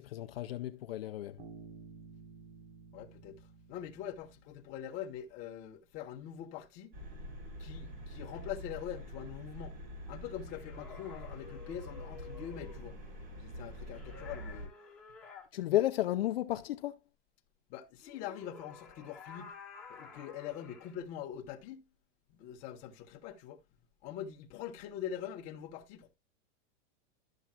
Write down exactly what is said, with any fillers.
ne présentera jamais pour L R E M. Ouais, peut-être. Non, mais tu vois, pas pour L R E M, mais euh, faire un nouveau parti qui, qui remplace L R E M, tu vois, un nouveau mouvement. Un peu comme ce qu'a fait Macron hein, avec le P S entre guillemets, tu vois. C'est un très caricatural, mais... Tu le verrais faire un nouveau parti, toi? Bah, s'il arrive à faire en sorte qu'Edouard Philippe, que L R E M est complètement au, au tapis, ça, ça me choquerait pas, tu vois. En mode, il prend le créneau d'L R E M avec un nouveau parti pour